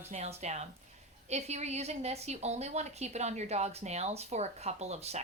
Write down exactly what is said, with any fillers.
nails down. If you are using this, you only want to keep it on your dog's nails for a couple of seconds.